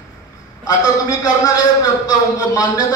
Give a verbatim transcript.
आता तुम्ही करणारे मान्यता